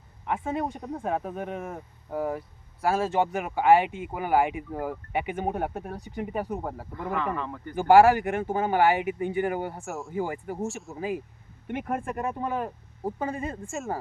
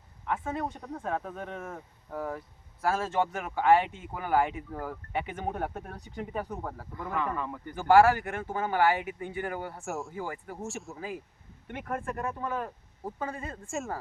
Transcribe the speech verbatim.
असं नाही होऊ शकत ना सर. आता जर चांगला जॉब जर आय आय टी कोणाला आय आय टी पॅकेज मोठं लागतं त्याला शिक्षण त्या स्वरूपात लागतं बरोबर का. जो बारावी करेल तुम्हाला मला आय आय टी इंजिनियर असं हे व्हायचं तर होऊ शकतो नाही. तुम्ही खर्च करा तुम्हाला उत्पन्न दिसेल ना.